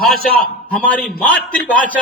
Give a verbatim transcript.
भाषा हमारी मातृभाषा